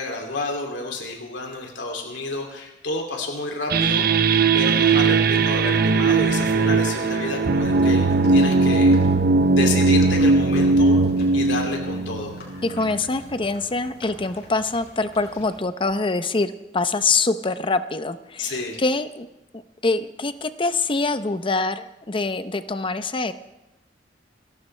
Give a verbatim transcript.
graduado, luego seguí jugando en Estados Unidos. Todo pasó muy rápido, pero no me arrepiento de haber tomado. Esa fue una lección de vida como que tienes que decidirte en el momento y darle con todo. Y con esa experiencia, el tiempo pasa tal cual como tú acabas de decir, pasa súper rápido. Sí. ¿Qué, eh, qué, qué te hacía dudar de, de tomar ese